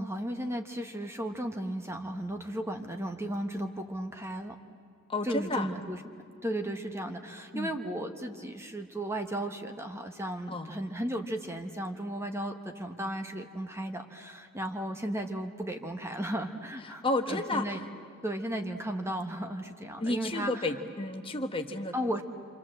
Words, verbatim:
好，因为现在其实受政策影响哈，很多图书馆的这种地方志都不公开了。哦，这个是真的，真的啊？这个是真的。对对对，是这样的。因为嗯。我自己是做外交学的哈，像哦。很很久之前，像中国外交的这种档案是给公开的，然后现在就不给公开了。哦，呃，真的啊？现在对，现在已经看不到了，是这样的。你因为它去过北嗯，去过北京的哦，我